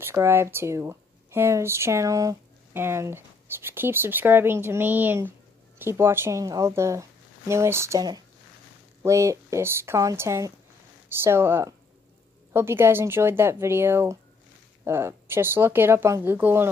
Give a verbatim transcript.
subscribe to his channel, and keep subscribing to me, and keep watching all the newest and latest content. So, uh, hope you guys enjoyed that video. Uh, just look it up on Google and